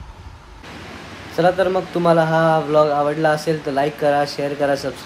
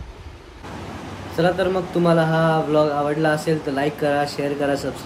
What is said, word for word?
चला तर मग तुम्हाला हा व्लॉग आवडला असेल तर लाईक करा, शेअर करा, सबस्क्राईब